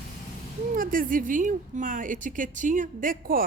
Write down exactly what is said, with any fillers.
Um adesivinho, uma etiquetinha, decora.